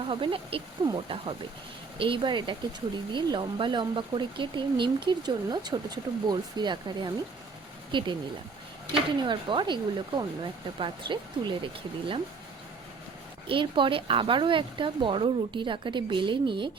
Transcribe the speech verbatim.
হবে না, একটু মোটা হবে। এইবার এটাকে ছুরি দিয়ে লম্বা লম্বা করে কেটে নিমকির জন্য ছোট ছোট বরফির আকারে আমি কেটে নিলাম। কেটে নেওয়ার পর এগুলোকে অন্য একটা পাত্রে তুলে রেখে দিলাম। এরপরে আবারও একটা বড় রুটির আকারে বেলে নিয়ে